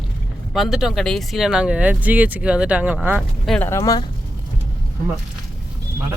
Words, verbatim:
வந்துட்டோம். கடைசியில் நாங்கள் ஜிஹெச்சுக்கு வந்துட்டாங்களாம். என்னடா ராமா? ஆமாம், வடை